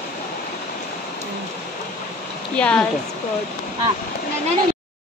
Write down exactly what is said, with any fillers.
Yeah, it's good. Ah.